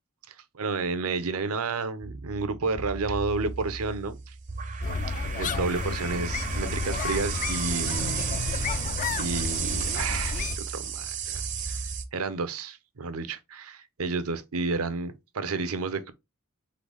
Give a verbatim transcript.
Bueno, en Medellín hay una, un grupo de rap llamado Doble Porción, ¿no? Es Doble Porción, es Métricas Frías y... y ah, este otro man, eran dos, mejor dicho, ellos dos, y eran parcerísimos de,